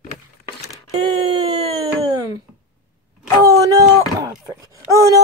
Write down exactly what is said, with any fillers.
Um, oh no! Oh, frick. Oh no!